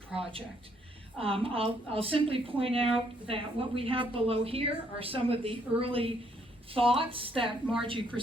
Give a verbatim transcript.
project. Um, I'll, I'll simply point out that what we have below here are some of the early thoughts that Margie presented